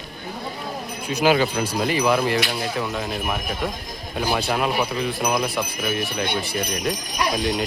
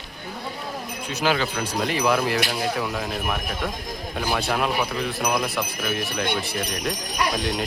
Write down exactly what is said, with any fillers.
చూసినారుగా friends, మళ్ళీ ఈ వారం ఏ విధంగా అయితే ఉన్నాయనేది మార్కెట్. మళ్ళీ మా ఛానల్ కొత్తగా చూసిన వాళ్ళు సబ్స్క్రైబ్ చేసి లైక్ పెట్టి షేర్ చేయండి. మళ్ళీ